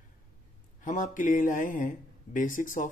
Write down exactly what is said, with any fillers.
हम आपके लिए लाए हैं बेसिक्स ऑफ